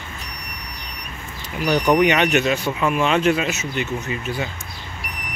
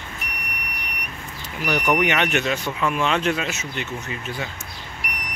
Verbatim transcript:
والله قوية على الجذع، سبحان الله. على الجذع ايش بده يكون فيه الجذع؟